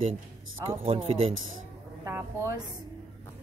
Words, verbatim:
Confidence. Tapos